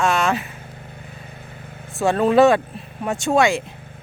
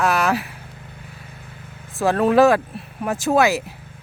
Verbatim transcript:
สวนลุงเลิศมาช่วย